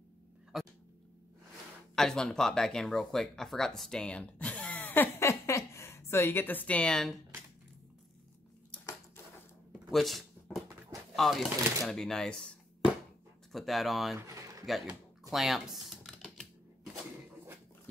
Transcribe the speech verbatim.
I just wanted to pop back in real quick. I forgot the stand. So you get the stand, which obviously is going to be nice to put that on. You got your clamps.